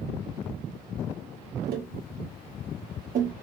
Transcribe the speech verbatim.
(no speech)